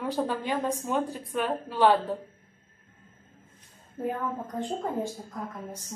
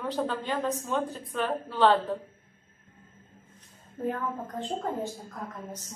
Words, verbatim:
Потому что на мне она смотрится, ну ладно. Ну я вам покажу, конечно, как она смотрится.